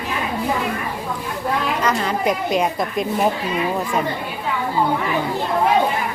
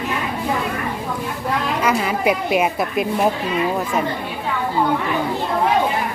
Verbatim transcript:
อาหารแปลกๆก็เป็นมกหนูว่าซั่นอืม